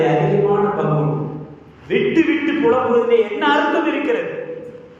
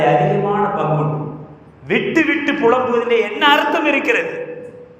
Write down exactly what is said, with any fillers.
அதிகமான பங்குண்டு. விட்டு விட்டு புலம்புவதில் என்ன அர்த்தம் இருக்கிறது?